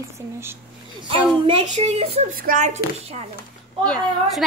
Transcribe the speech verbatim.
Finished. So, and make sure you subscribe to his channel. Yeah.